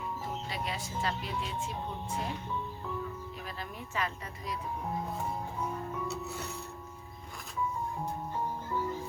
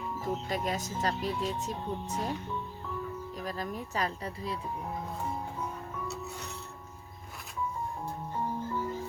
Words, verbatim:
দুধটা গ্যাসে চাপিয়ে দিয়েছি, ফুটছে। এবার আমি চালটা ধুয়ে দেব।